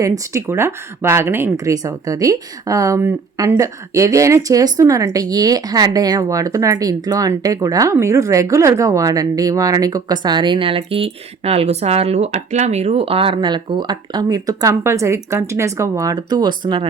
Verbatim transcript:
Density కూడా బాగానే increase అవుతుంది. అండ్ ఏదైనా చేస్తున్నారంటే ఏ హ్యాడ్ అయినా వాడుతున్నారంటే ఇంట్లో అంటే కూడా మీరు రెగ్యులర్గా వాడండి. వారానికి ఒక్కసారి, నెలకి నాలుగు సార్లు, అట్లా మీరు ఆరు నెలలకు అట్లా మీరు కంపల్సరీ కంటిన్యూస్గా వాడుతూ వస్తున్నారంటే